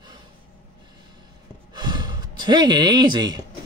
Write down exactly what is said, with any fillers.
Take it easy.